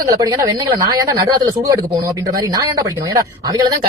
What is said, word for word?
போனீங்கன்னா வெண்ணைகளை நான் ஏன்டா நடுராத்துல சுடுகாட்டுக்கு போகணும் அப்படின்ற மாதிரி நான் ஏன்டா படிக்கணும்? ஏன்னா அவங்கள தான்